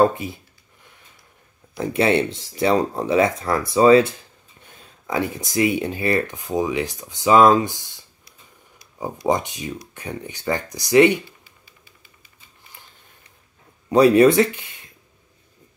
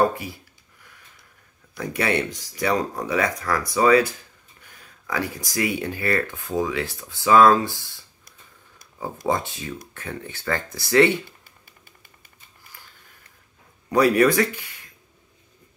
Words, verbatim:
and games down on the left hand side, and you can see in here the full list of songs of what you can expect to see. My music,